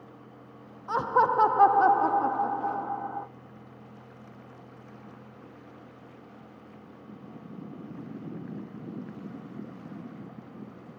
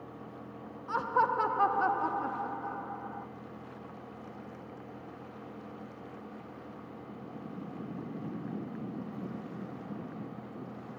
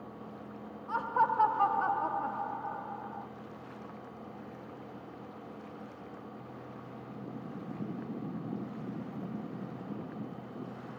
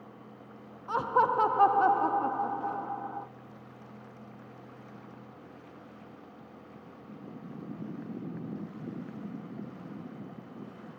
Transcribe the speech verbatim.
(no speech)